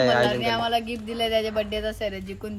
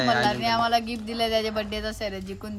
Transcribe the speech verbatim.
मल्हारने आम्हाला गिफ्ट दिले त्याच्या बर्थडेचा शर्यत जिंकून